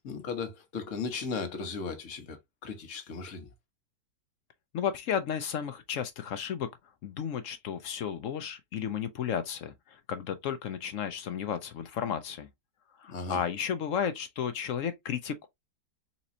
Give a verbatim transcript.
Ну, когда только начинают развивать у себя критическое мышление. Ну, вообще, одна из самых частых ошибок– думать, что все ложь или манипуляция, когда только начинаешь сомневаться в информации. Ага. А еще бывает, что человек критикует